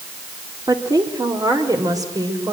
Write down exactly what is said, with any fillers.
But think how hard it must be for